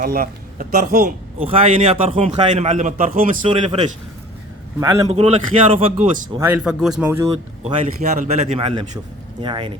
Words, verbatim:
الله الطرخوم وخاين يا طرخوم خاين معلم. الطرخوم السوري الفريش معلم، بيقولوا لك خيار وفقوس، وهاي الفقوس موجود وهاي الخيار البلدي معلم. شوف يا عيني